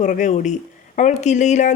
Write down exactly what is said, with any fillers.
പുറകെ ഓടി. അവൾ കിലയിലാ